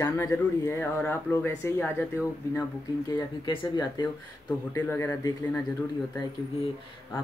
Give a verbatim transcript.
जानना ज़रूरी है। और आप लोग ऐसे ही आ जाते हो बिना बुकिंग के या फिर कैसे भी आते हो तो होटल वगैरह देख लेना ज़रूरी होता है, क्योंकि आप